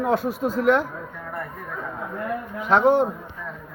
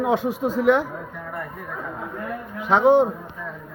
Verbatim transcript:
অসুস্থ ছিল সাগর